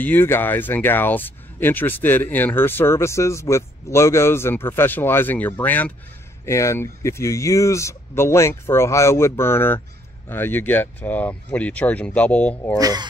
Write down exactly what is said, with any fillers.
you guys and gals interested in her services with logos and professionalizing your brand. And if you use the link for Ohio Wood Burner, uh, you get, uh, what do you charge them, double or